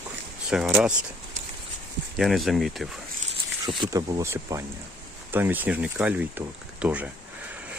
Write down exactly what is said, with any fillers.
все гаразд. Я не замітив, щоб тут було сипання. Там і сніжний кальвій теж.